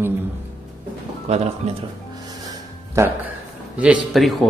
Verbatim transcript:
минимум квадратных метров. Так, здесь приход.